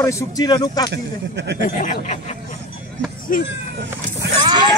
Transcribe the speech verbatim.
Sukci dan ukat.